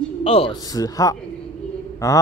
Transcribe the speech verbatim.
二十号。